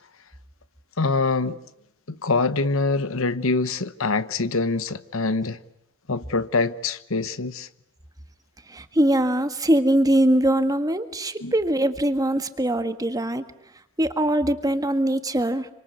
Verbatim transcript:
Um, Coordinator reduce accidents and uh, protect spaces. Yeah, saving the environment should be everyone's priority, right? We all depend on nature.